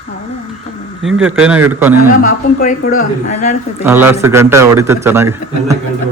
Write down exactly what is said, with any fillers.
ಹಿಂಗೆ ಕೈನಾಗ ಇಟ್ಕೊ ನೀನು ಅಪ್ಪನ ಕೈ ಕೊಡು ಅಲ್ಲಾಡ್ಸ ಗಂಟೆ ಹೊಡಿತೈತೆ ಚೆನ್ನಾಗಿ.